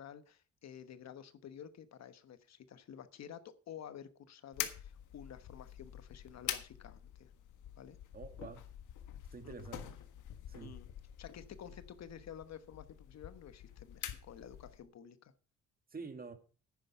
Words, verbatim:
eh, de grado superior, que para eso necesitas el bachillerato o haber cursado una formación profesional básica antes, ¿vale? Oh, wow. Está interesante. Sí. Mm. O sea, que este concepto que te decía hablando de formación profesional no existe en México, en la educación pública. Sí, no.